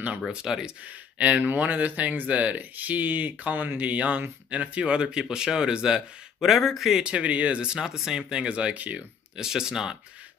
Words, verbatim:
number of studies. And one of the things that he, Colin D. Young, and a few other people showed is that whatever creativity is, it's not the same thing as I Q. It's just not.